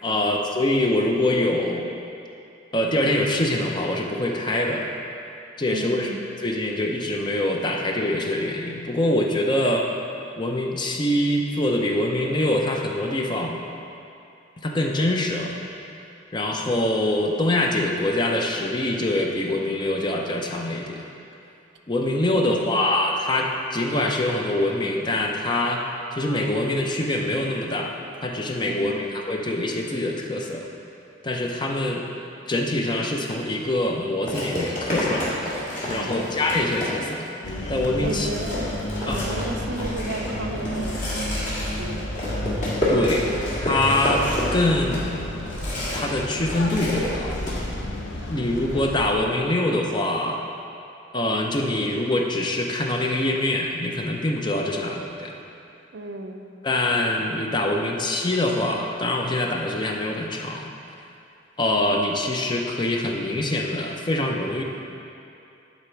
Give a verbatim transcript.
呃，所以我如果有呃第二天有事情的话，我是不会开的。这也是为什么最近就一直没有打开这个游戏的原因。不过我觉得文明七做的比文明六它很多地方它更真实了。然后东亚几个国家的实力就也比文明六就要就要强了一点。文明六的话，它尽管是有很多文明，但它其实每个文明的区别没有那么大，它只是每个文明它会就有一些自己的特色，但是它们整体上是从一个模子里面刻出来的，然后加了一些特色。但文明七啊，对，它更它的区分度更高。你如果打文明六的话，呃，就你如果只是看到那个页面，你可能并不知道这是哪个文件。嗯。但你打文明七的话，当然我现在打的时间还没有很长，呃，你其实可以很明显的、非常容易